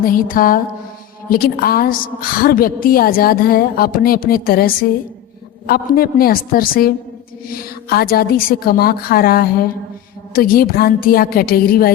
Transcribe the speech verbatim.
नहीं था, लेकिन आज हर व्यक्ति आज़ाद है अपने अपने तरह से, अपने अपने स्तर से आज़ादी से कमा खा रहा है। तो ये भ्रांतियाँ कैटेगरी वाइज